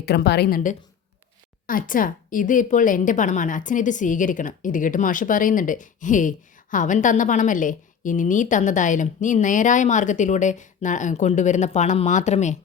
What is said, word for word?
വിക്രം പറയുന്നുണ്ട്. അച്ഛാ, ഇത് ഇപ്പോൾ എൻ്റെ പണമാണ്, അച്ഛൻ ഇത് സ്വീകരിക്കണം. ഇത് കേട്ട് മാഷ് പറയുന്നുണ്ട്, ഹേയ് അവൻ തന്ന പണമല്ലേ, ഇനി നീ തന്നതായാലും നീ നേരായ മാർഗത്തിലൂടെ കൊണ്ടുവരുന്ന പണം മാത്രമേ